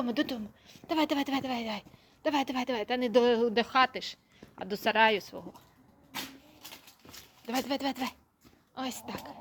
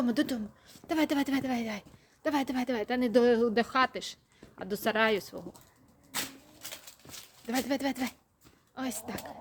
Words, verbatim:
Додому. Давай, давай, давай, давай, давай. Давай, давай, давай. Та не до, до хати ж, а до сараю свого. Давай, давай, давай, давай. Ось так.